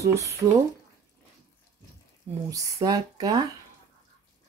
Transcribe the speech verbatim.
soso, moussaka,